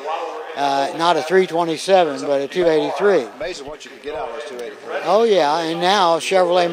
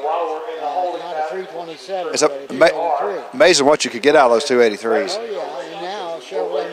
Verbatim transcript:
Uh, not a three twenty-seven, but a two eighty-three. Amazing what you could get out of those two eighty-threes. Oh, yeah, and now Chevrolet